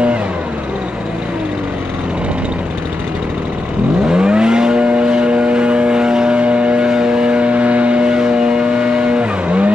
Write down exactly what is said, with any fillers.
(no speech)